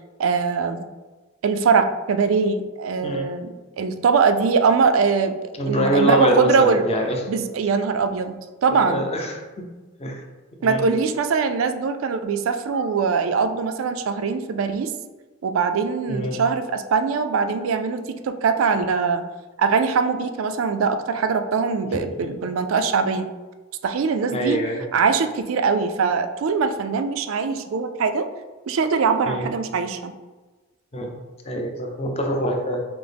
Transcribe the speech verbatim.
آه، الفرح كباريه، مم. آه، الطبقة دي أما آه، ابراهيم الإمام الابيض خضرة مثلا وال... يعني. بس يا نهار أبيض طبعا. ما مم. تقوليش مثلا الناس دول كانوا بيسافروا يقضوا مثلا شهرين في باريس، وبعدين مم. شهر في اسبانيا، وبعدين بيعملوا تيك توكات على اغاني حمو بيكا مثلا، وده اكتر حاجه ربطهم ب- ب- بالمنطقه الشعبيه. مستحيل الناس دي ايوه. عاشت كتير قوي، فطول ما الفنان مش عايش جوه حاجه مش هيقدر يعبر عن حاجه مم. مش عايشها. مم. ايوه صح، متفق معاك.